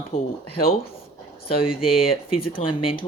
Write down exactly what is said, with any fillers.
health, so their physical and mental